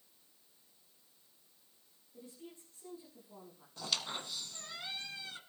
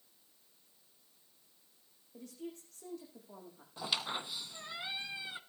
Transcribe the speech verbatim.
The disputes soon took the form of a